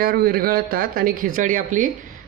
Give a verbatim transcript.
विरघळतात आणि खिचडी आपली